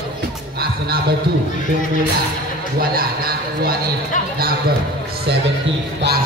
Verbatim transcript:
Number two, Bimula, Wala, number one, number seventy, pass.